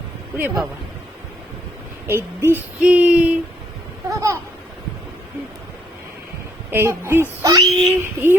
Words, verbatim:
ওরে বাবা, এই দিচ্ছি, এই দিচ্ছি।